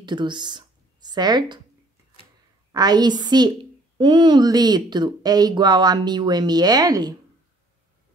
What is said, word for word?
litros, certo? Aí, se um litro é igual a mil mililitros,